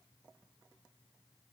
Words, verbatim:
(no speech)